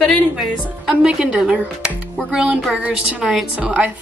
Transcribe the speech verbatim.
But anyways, I'm making dinner. We're grilling burgers tonight, so I